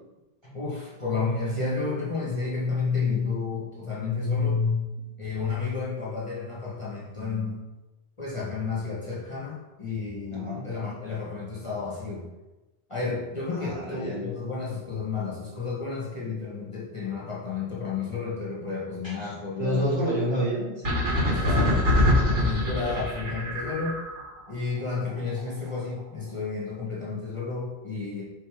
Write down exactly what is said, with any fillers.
Uf, por la universidad yo, yo comencé directamente viviendo totalmente solo. Eh, un amigo de mi papá tenía un apartamento en, pues acá en una ciudad cercana y Ajá. el, ama- el apartamento estaba vacío. A ver, yo creo que Ah, tuvo sus ya. cosas buenas y sus cosas malas. Sus cosas buenas es que literalmente tenía un apartamento para mí solo, entonces yo podía cocinar, Pero podía, solo solo yo sabía. sí, estaba yo era absolutamente solo. Y durante el primer semestre fue así, estuve viviendo completamente solo y